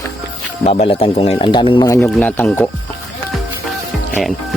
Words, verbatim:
Babalatan ko ngayon. Ang daming mga nyug na tangko. Ayan.